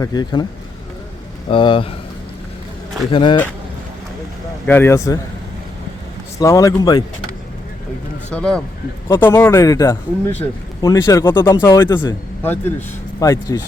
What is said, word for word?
থাকি এখানে এখানে গাড়ি আছে। আসসালামু আলাইকুম ভাই। ওয়ালাইকুম সালাম। কত মডেল এটা? উনিশের। উনিশের কত দাম চাওয়া হইতেছে? পঁয়ত্রিশ। পঁয়ত্রিশ।